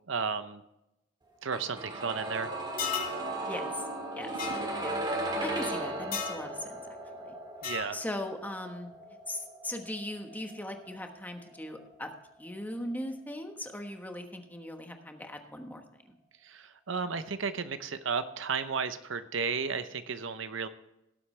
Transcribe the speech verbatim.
Um, throw something fun in there. Yes, yes. I can see that, that makes a lot of sense, actually. Yeah. So, um, s so do you do you feel like you have time to do a few new things, or are you really thinking you only have time to add one more thing? Um, I think I can mix it up. Time-wise per day, I think is only real